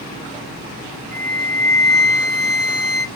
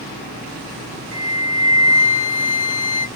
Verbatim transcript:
(no speech)